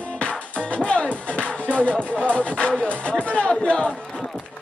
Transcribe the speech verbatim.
One. Show yourself, show yourself. Give it up, y'all.